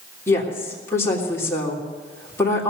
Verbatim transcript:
Yes, precisely so. But I